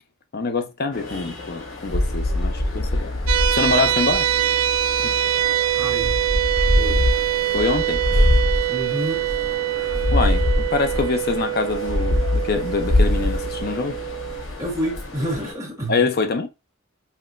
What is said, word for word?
É um negócio que tem a ver com, com, com você, assim, não acho que você... Seu namorado foi embora? Ai. Foi ontem? Uhum. Uai, parece que eu vi vocês na casa do, do, do daquele menino assistindo o jogo. Eu fui. Aí ele foi também?